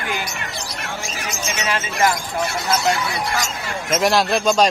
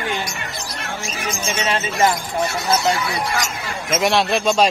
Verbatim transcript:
Lagyan natin lang. So, pag-hapal din. seven hundred, babae,